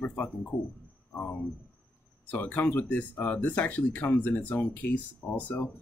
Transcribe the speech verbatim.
super fucking cool. Um, so it comes with this. Uh, this actually comes in its own case also.